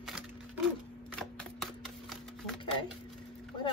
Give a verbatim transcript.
Ooh. Okay.